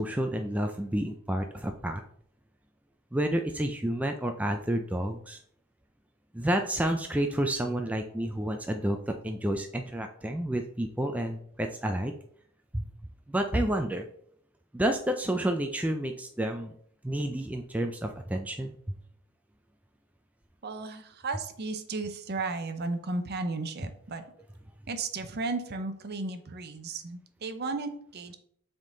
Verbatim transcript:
social and love being part of a pack, whether it's a human or other dogs. That sounds great for someone like me who wants a dog that enjoys interacting with people and pets alike. But I wonder, does that social nature makes them needy in terms of attention? Well, huskies do thrive on companionship, but it's different from clingy breeds. They want engagement